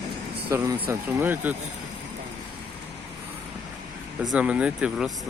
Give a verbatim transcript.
сторону центру. Ну і тут знаменитий просто